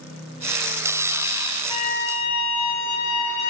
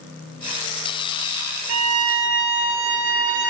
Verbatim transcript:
(no speech)